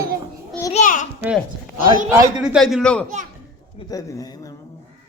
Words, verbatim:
Eh, ay, ay, tinitay din lo. Tinitay din.